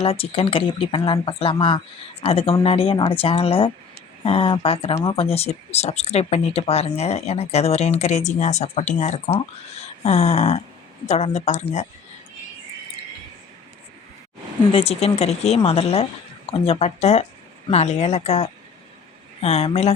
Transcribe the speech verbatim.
Chicken கறி எப்படி பண்ணலான்னு பார்க்கலாமா? அதுக்கு முன்னாடி என்னோடய சேனலை பார்க்குறவங்க கொஞ்சம் சிப் சப்ஸ்கிரைப் பண்ணிவிட்டு பாருங்கள். எனக்கு அது ஒரு என்கரேஜிங்காக சப்போர்ட்டிங்காக இருக்கும். தொடர்ந்து பாருங்கள். இந்த சிக்கன் கறிக்கு முதல்ல கொஞ்சம் பட்டை, நாலு ஏலக்காய், மிளகு